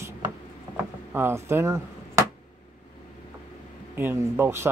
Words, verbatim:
uh, thinner in both sides.